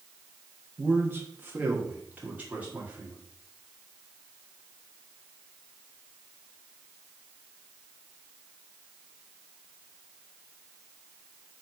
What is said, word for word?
Words fail me to express my feeling.